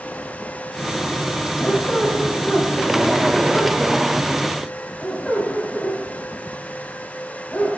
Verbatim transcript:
(no speech)